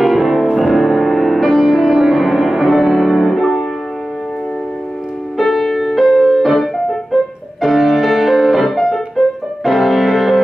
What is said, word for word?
(no speech)